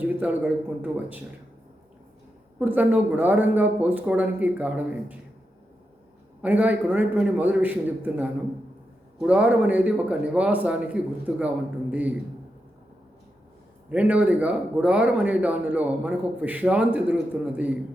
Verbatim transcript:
జీవితాలు గడుపుకుంటూ వచ్చాడు. ఇప్పుడు తను గుడారంగా పోల్చుకోవడానికి కారణం ఏంటి అనగా ఇక్కడ ఉన్నటువంటి మొదటి విషయం చెప్తున్నాను. గుడారం అనేది ఒక నివాసానికి గుర్తుగా ఉంటుంది. రెండవదిగా గుడారం అనే దానిలో మనకు ఒక విశ్రాంతి దొరుకుతున్నది.